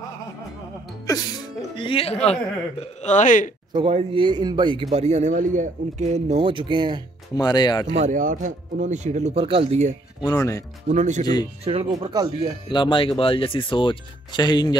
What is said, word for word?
ये आए तो गाइस ये इन भाई की बारी आने वाली है। उनके नौ हो चुके हैं, हमारे आठ हमारे आठ हैं। उन्होंने शटल ऊपर कर दी है, उन्होंने उन्होंने शटल शटल को ऊपर कर दिया है। अल्लामा इकबाल जैसी सोच, शहीन